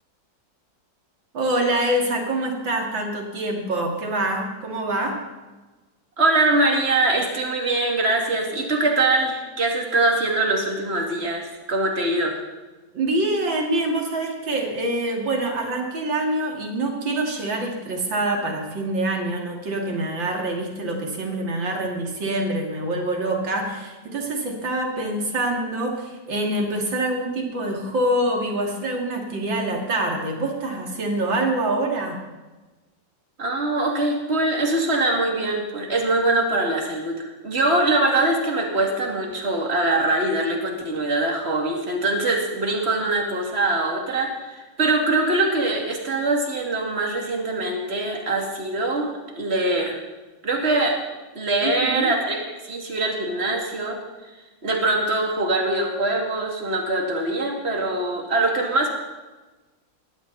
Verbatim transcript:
Hola Elsa, ¿cómo estás? Tanto tiempo. ¿Qué va? ¿Cómo va? Hola María, estoy muy bien, gracias. ¿Y tú qué tal? ¿Qué has estado haciendo los últimos días? ¿Cómo te ha ido? Bien, bien. Vos sabés que, eh, bueno, arranqué el año y no quiero llegar estresada para fin de año, no quiero que me agarre, viste, lo que siempre me agarra en diciembre, me vuelvo loca. Entonces estaba pensando en empezar algún tipo de hobby o hacer alguna actividad a la tarde. ¿Vos estás haciendo algo ahora? Ah, ok, cool. Eso suena muy bien. Paul. Es muy bueno para la salud. Yo, la verdad es que me cuesta mucho agarrar y darle continuidad a hobbies, entonces brinco de una cosa a otra. Pero creo que lo que he estado haciendo más recientemente ha sido leer. Creo que leer, Ujú. hacer ejercicio, ir al gimnasio, de pronto jugar videojuegos uno que otro día, pero a lo que más